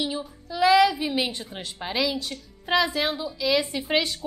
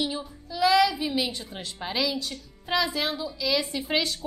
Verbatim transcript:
levemente transparente, trazendo esse frescor